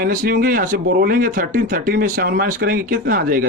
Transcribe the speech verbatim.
minus नहीं होंगे, यहाँ से बोरो लेंगे थर्टीन, थर्टीन में सेवन माइनस करेंगे कितना आ जाएगा